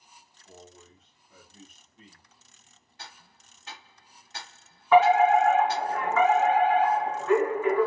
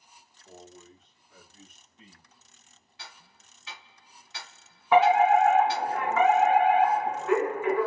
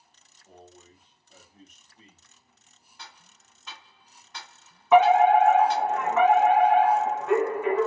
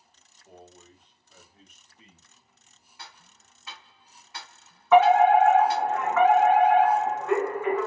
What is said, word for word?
always at his feet.